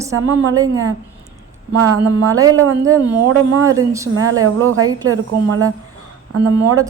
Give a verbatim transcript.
செம மலைங்க. ம அந்த மலையில் வந்து மோடமாக இருந்துச்சு. மேலே எவ்வளோ ஹைட்டில் இருக்கும் மலை. அந்த மோடத்தை